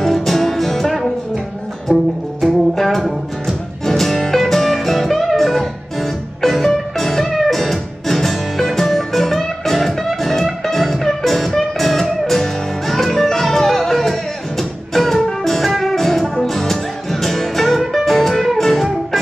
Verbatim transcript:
(no speech)